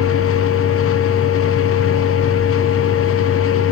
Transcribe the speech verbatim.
(no speech)